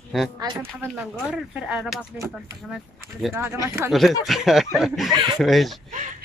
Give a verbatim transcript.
عشان محمد نجار الفرقه رابعه في الفرقه يا جماعه ماشي